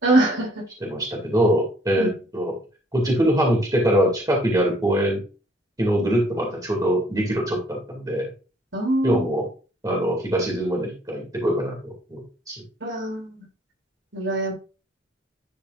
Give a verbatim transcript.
あしてましたけど、えーっと、こっちフルハム来てからは近くにある公園、昨日ぐるっとまたちょうどにキロちょっとあったんで、あ今日も、あの、日が沈むまで一回行ってこようかなと思ってます。あ、羨